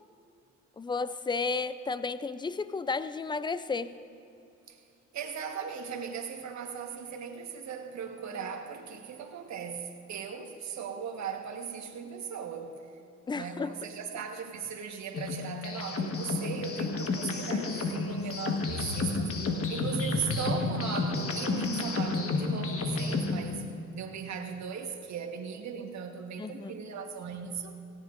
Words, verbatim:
você também tem dificuldade de emagrecer. Exatamente, amiga, essa informação assim você nem precisa procurar, porque o que, que acontece? Eu sou o ovário policístico em pessoa. Né? Como você já sabe, já fiz cirurgia para tirar até nódulo do seio, eu tenho muita possibilidade de ter nódulo policístico. Inclusive, estou com nódulo e linfonodo de novo no seio, mas deu B R A D dois, que é benigno, então eu estou bem tranquila em relação a isso.